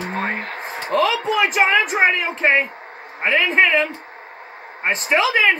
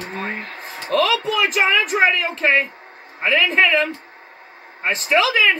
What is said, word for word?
Oh boy, John Andretti, okay. I didn't hit him. I still didn't